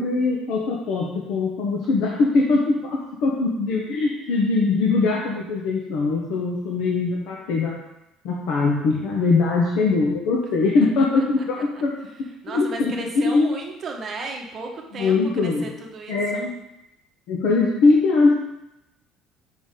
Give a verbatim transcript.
Porque falta foto, tipo, como te dar, eu não faço foto de, de, de, de lugar com muita gente, não. Eu sou, sou meio, já passei da, da fase, a idade chegou, gostei. Nossa, mas cresceu muito, né? Em pouco tempo Muito. crescer tudo isso. É, é coisa de quinze anos.